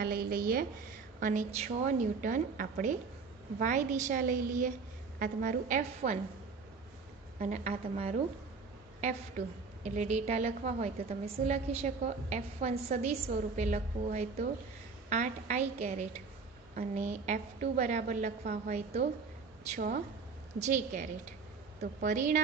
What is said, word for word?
લઈ લઈએ અને છ ન્યૂટન આપણે વાય દિશા લઈ લઈએ. આ તમારું એફ વન અને આ તમારું એફ ટુ. એટલે ડેટા લખવા હોય તો તમે શું લખી શકો? એફ વન સદિશ સ્વરૂપે લખવું હોય તો આઠ આઈ કેરેટ અને એફ ટુ બરાબર લખવા હોય તો છ જે કેરેટ. તો પરિણામ